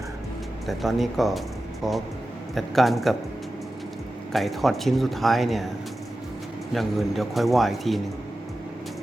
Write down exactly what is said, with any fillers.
แต่ตอนนี้ก็ขอจัดการกับไก่ทอดชิ้นสุดท้ายเนี่ยอย่างอื่นเดี๋ยวค่อยว่าอีกทีหนึ่ง